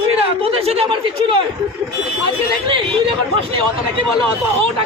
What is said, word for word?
তোদের সাথে আমার কিচ্ছু নয়। আজকে দেখলি তুই যখন ফাঁসলি ও তোকে কি বললো?